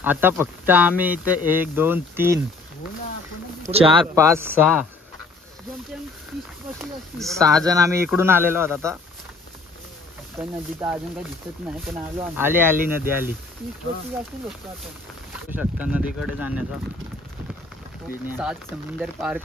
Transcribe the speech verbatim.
आता फक्त आम्ही इथे एक दोन तीन चार पाच सहा सहा जण आम्ही इकडून आलेलो आहोत. आता नदी तर अजून काही दिसत नाही पण आलो आली आली नदी आली. शकता नदीकडे जाण्याचा सात समुंदर पार